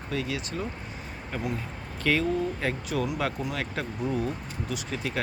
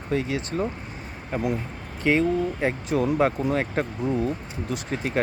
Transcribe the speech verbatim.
হয়ে গিয়েছিল এবং কেউ একজন বা কোনো একটা গ্রুপ দুষ্কৃতিকারী